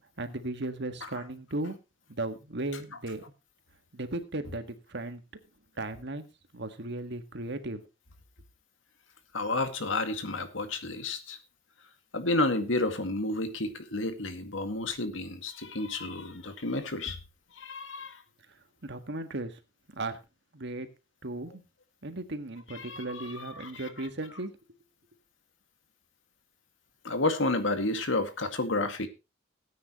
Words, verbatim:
and the visuals were stunning too. The way they depicted the different timelines was really creative. I will have to add it to my watch list. I've been on a bit of a movie kick lately, but mostly been sticking to documentaries. Documentaries are great too. Anything in particular you have enjoyed recently? I watched one about the history of cartography.